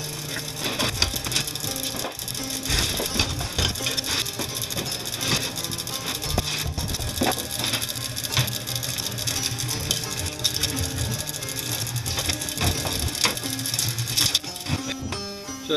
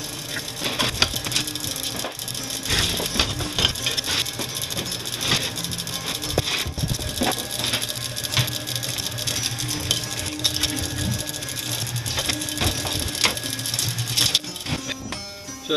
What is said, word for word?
(no speech)